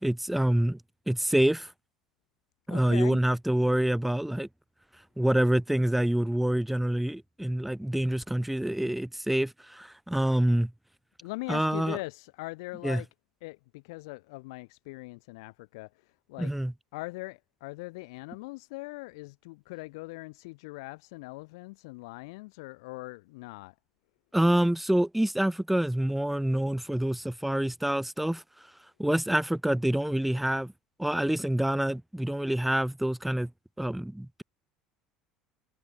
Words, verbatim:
It's um it's safe. Uh, you Okay. wouldn't have to worry about like whatever things that you would worry generally in like dangerous countries. It, it's safe. Um, Let me ask you uh, this: Are there yeah. like it, because of, of my experience in Africa, like hmm are there are there the animals there? Is do, could I go there and see giraffes and elephants and lions or or not? Um, so East Africa is more known for those safari style stuff. West Africa, they don't really have, or at least in Ghana, we don't really have those kind of um